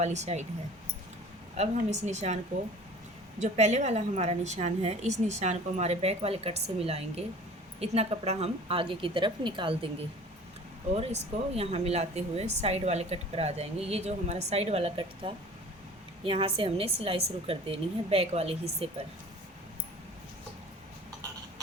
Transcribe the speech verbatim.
वाली साइड है। अब हम इस निशान को, जो पहले वाला हमारा निशान है, इस निशान को हमारे बैक वाले कट से मिलाएंगे। इतना कपड़ा हम आगे की तरफ निकाल देंगे और इसको यहाँ मिलाते हुए साइड वाले कट पर आ जाएंगे। ये जो हमारा साइड वाला कट था, यहाँ से हमने सिलाई शुरू कर देनी है बैक वाले हिस्से पर।